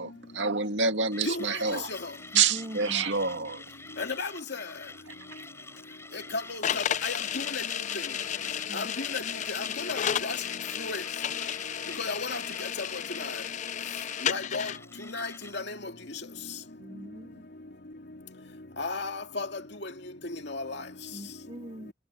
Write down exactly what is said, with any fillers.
I will never miss my help. Yes, Lord. And the Bible said, I am doing a new thing. I'm doing a new thing. I'm going to rush through it because I want us to get somewhere tonight. My God, tonight in the name of Jesus. Ah, Father, do a new thing in our lives.